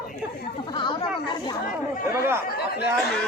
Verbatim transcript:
हे बघा आपल्या